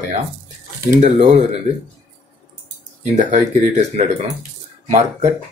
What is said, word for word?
இந்த லோல இருந்து இந்த ஹைக்கு ரீட்ரேஸ்மெண்ட் எடுக்கணும். மார்க்கெட்